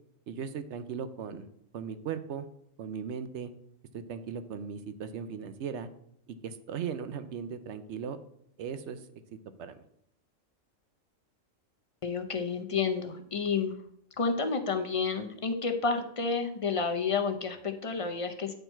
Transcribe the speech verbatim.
que yo estoy tranquilo con con mi cuerpo, con mi mente, que estoy tranquilo con mi situación financiera y que estoy en un ambiente tranquilo, eso es éxito para mí. Okey, okey, entiendo. Y cuéntame también, ¿en qué parte de la vida o en qué aspecto de la vida es que